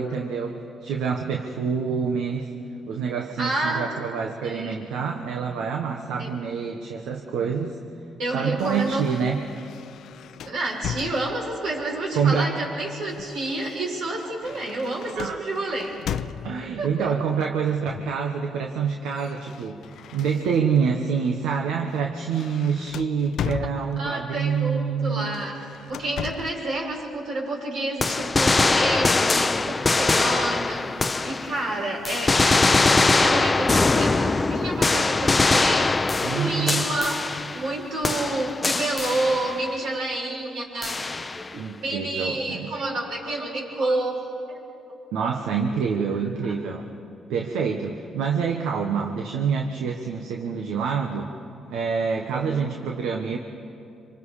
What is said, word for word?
entendeu? Se tiver uns perfumes, os negocinhos assim pra Ah, provar, sim. experimentar, ela vai amar. Sim. Sabonete, essas coisas. Eu Sabe como é recomendo. ti, né? Ah, tio, eu amo essas coisas, mas eu vou te falar que Comprar. eu nem sou tia e sou assim também. Eu amo esse tipo de rolê. Então, comprar coisas pra casa, decoração de casa, tipo, besteirinha assim, sabe? Ah, pratinho, xícara, um Ah, tem muito quadrinho. lá. Porque ainda preserva essa cultura portuguesa, tipo, mesa, porcelana. E, cara, é, é um negócio que cozinha pra casa com você, mima, muito bibelô, mini geleinha, Incrível. mini. Como é o nome daquilo? Licor. Nossa, incrível, incrível. Perfeito. Mas aí, calma, deixando minha tia assim um segundo de lado, é, caso a gente programe